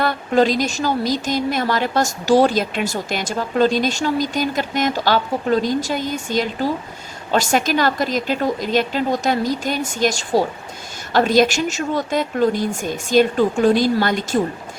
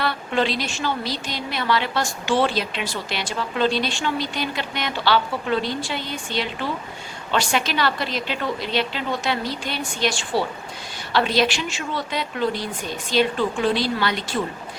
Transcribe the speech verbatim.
Chlorination of methane में हमारे पास दो रिएक्टेंट्स होते हैं। जब आप क्लोरीनेशन ऑफ मीथेन करते हैं तो आपको क्लोरीन चाहिए सी एल टू, और सेकंड आपका रिएक्टेंट रिएक्टेंट होता है मीथेन सी एच फोर। अब रिएक्शन शुरू होता है क्लोरीन से, C L two chlorine molecule.